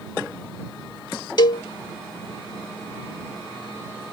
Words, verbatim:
(no speech)